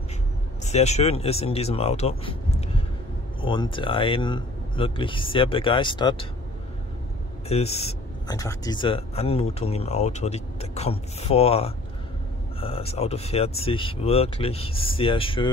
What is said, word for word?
sehr schön ist in diesem Auto und einen wirklich sehr begeistert, ist einfach diese Anmutung im Auto, die, der Komfort. Das Auto fährt sich wirklich sehr schön.